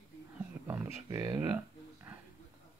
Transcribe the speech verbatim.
Vamos ver.